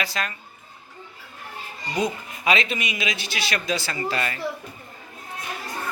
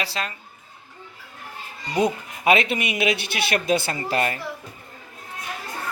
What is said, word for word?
सांग बुक. अरे तुम्ही इंग्रजीचे शब्द सांगताय.